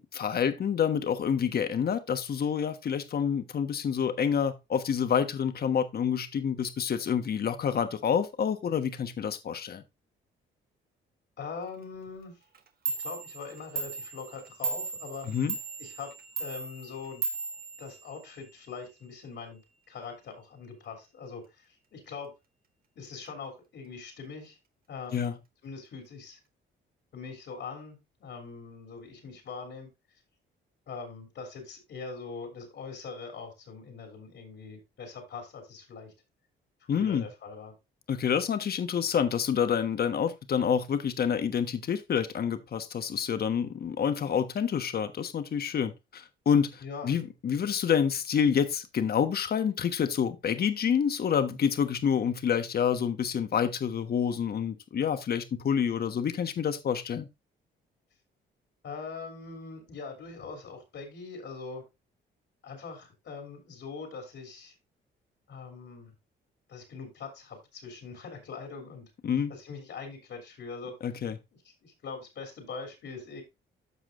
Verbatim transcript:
Verhalten damit auch irgendwie geändert, dass du so, ja, vielleicht von von 'n bisschen so enger auf diese weiteren Klamotten umgestiegen bist? Bist du jetzt irgendwie lockerer drauf auch oder wie kann ich mir das vorstellen? Ähm, ich glaube, ich war immer relativ locker drauf, aber Mhm. ich habe, ähm, so das Outfit vielleicht 'n bisschen meinem Charakter auch angepasst. Also, ich glaube, es ist schon auch irgendwie stimmig. Ähm, Ja. zumindest fühlt sich's für mich so an, ähm, so wie ich mich wahrnehme, ähm, dass jetzt eher so das Äußere auch zum Inneren irgendwie besser passt, als es vielleicht früher der Mhm. Fall war. Okay, das ist natürlich interessant, dass du da dein dein Outfit dann auch wirklich deiner Identität vielleicht angepasst hast. Ist ja dann einfach authentischer. Das ist natürlich schön. Und Ja. wie wie würdest du deinen Stil jetzt genau beschreiben? Trägst du jetzt so Baggy Jeans oder geht's wirklich nur um vielleicht, ja, so 'n bisschen weitere Hosen und, ja, vielleicht 'n Pulli oder so? Wie kann ich mir das vorstellen? Ähm, ja, durchaus auch Baggy, also einfach, ähm, so, dass ich ähm, dass ich genug Platz habe zwischen meiner Kleidung und Mhm. dass ich mich nicht eingequetscht fühle. Also, Okay. ich ich glaube, das beste Beispiel ist eh